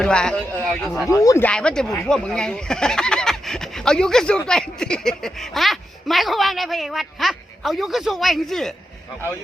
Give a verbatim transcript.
ว่าวุ่นใหญ่ว่าจะบุญพวกมึงไงเอายุกระสุนไปสิฮะหมายความว่าไงพระเอกวัดฮะเอายุกระสุนไว้สิ